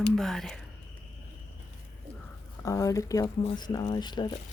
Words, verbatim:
Bari. Ağırlık yapmasın ağaçlara.